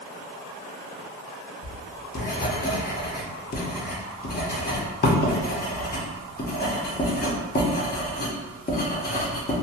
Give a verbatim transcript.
(no speech)